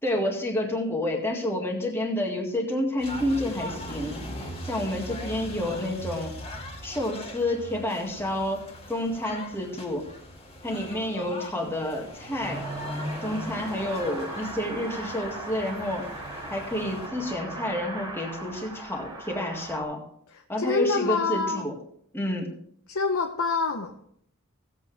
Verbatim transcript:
对，我是一个中国胃，但是我们这边的有些中餐厅就还行，像我们这边有那种寿司铁板烧中餐自助，它里面有炒的菜，中餐还有一些日式寿司，然后还可以自选菜，然后给厨师炒铁板烧，然后它又真的是一个自吗？助，嗯。这么棒！